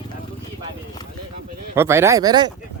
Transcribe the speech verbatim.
ไปได้ไปได้